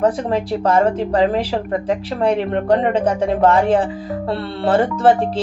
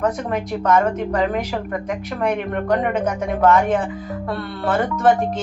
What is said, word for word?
తపస్సుకు మెచ్చి పార్వతి పరమేశ్వరుడు ప్రత్యక్షమైరి మృకండుడికి అతని భార్య మరుత్వతికి